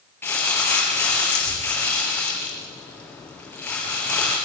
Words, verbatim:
(no speech)